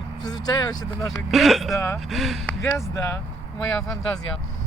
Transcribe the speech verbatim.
Przyzwyczają się do naszych gwiazda. Gwiazda. Moja fantazja.